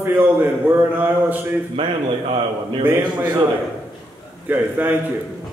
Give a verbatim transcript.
Field in where in Iowa, Steve? Manly, Iowa, near Manly, Iowa. Okay, thank you.